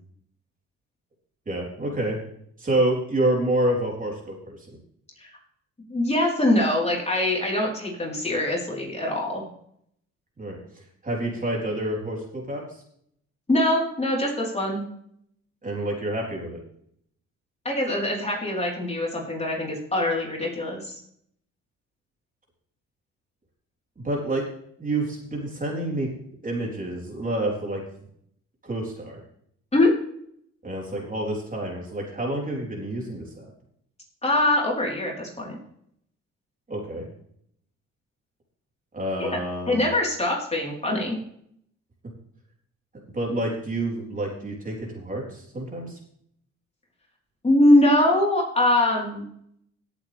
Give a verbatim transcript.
Yeah, okay. So you're more of a horoscope person. Yes and no, like, I I don't take them seriously at all. Right. Have you tried other horoscope apps? No, no, just this one. And, like, you're happy with it? I guess as as happy as I can be with something that I think is utterly ridiculous. But, like, you've s been sending me images, uh, for, like, CoStar, Mhm. and it's, like, all this time. It's, like, how long have you been using this app? Uh, over a year at this point. Okay. Yeah. It Um, never stops being funny. but, like, do you like, do you take it to heart sometimes? No, um